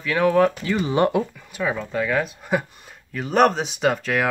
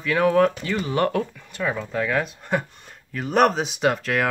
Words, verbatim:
You know what? You love... Oh, sorry about that, guys. You love this stuff, J R.